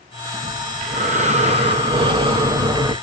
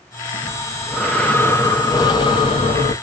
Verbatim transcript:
(no speech)